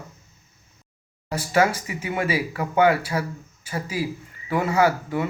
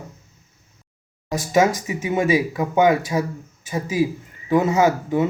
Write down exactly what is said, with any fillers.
अष्टांग स्थितीमध्ये कपाळ, छा छाती, दोन हात, दोन